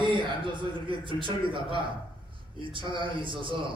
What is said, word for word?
앉아서 이렇게 들척이다가 이 차량이 있어서